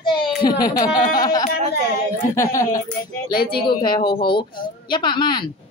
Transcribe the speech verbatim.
你照顧佢好好，一百蚊。